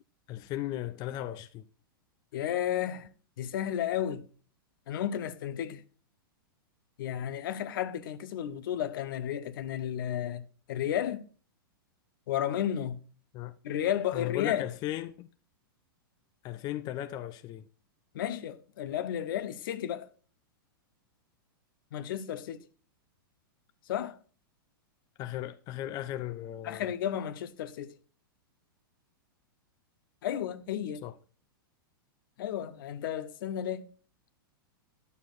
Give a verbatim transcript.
ألفين وتلاتة وعشرين. ياه، دي سهلة قوي. انا ممكن استنتجها. يعني اخر حد كان كسب البطولة كان الري... كان ال... الريال. ورا منه آه. الريال بقى انا بقول لك الريال. ألفين ألفين وتلاتة وعشرين. ماشي، اللي قبل الريال السيتي بقى. مانشستر سيتي. صح. اخر اخر اخر اخر آه، اجابة مانشستر سيتي. ايوه هي. صح. ايوه، انت بتستنى ليه؟